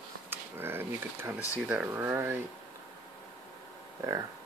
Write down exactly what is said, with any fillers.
And you could kind of see that right there.